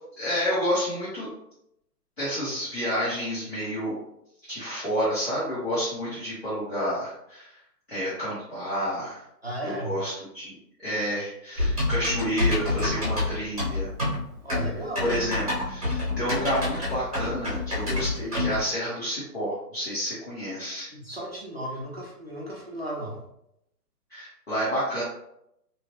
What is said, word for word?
É, eu gosto muito dessas viagens meio que fora, sabe? Eu gosto muito de ir para lugar, é, acampar. Ah, Eu é? gosto de é, cachoeira, fazer uma trilha. Ó, legal, Por hein? exemplo, tem um lugar muito bacana que eu gostei, que é a Serra do Cipó. Não sei se você conhece. Só de nome, eu nunca fui, eu nunca fui lá, não. Lá é bacana.